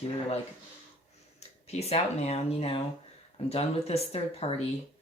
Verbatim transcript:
you're like, peace out, man, you know, I'm done with this third party.